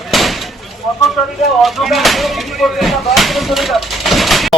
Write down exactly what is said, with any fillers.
কর্মচারীরা অযথা চলে যাচ্ছে।